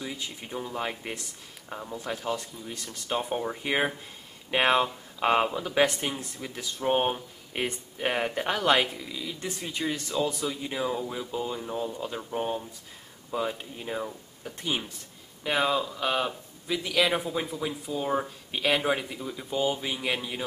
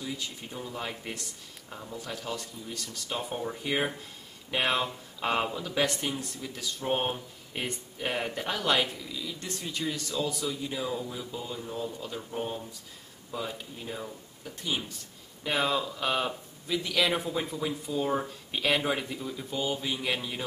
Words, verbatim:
switch if you don't like this uh, multitasking recent stuff over here. Now, uh, one of the best things with this ROM is uh, that I like, this feature is also, you know, available in all other ROMs, but, you know, the themes. Now, uh, with the Android four point four point four, the Android is evolving, and, you know,